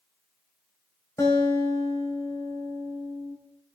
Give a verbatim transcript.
(no speech)